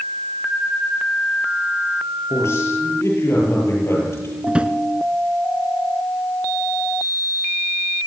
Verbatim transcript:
Foods, if you have nothing better to do.